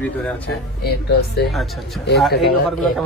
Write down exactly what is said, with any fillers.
ভিতরে আছে এটা আছে আচ্ছা আচ্ছা এই লোহারগুলো